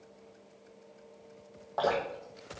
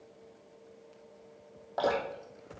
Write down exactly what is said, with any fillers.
(no speech)